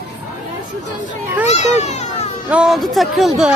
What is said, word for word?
Kay kay. Ne oldu, takıldı?